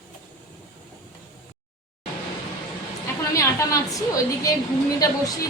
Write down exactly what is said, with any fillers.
এখন আমি আটা মাখছি, ওইদিকে ঘুগনিটা বসিয়ে